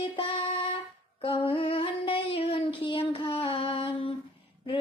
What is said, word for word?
ตาก็เหมือนได้ยืนเคียงข้าง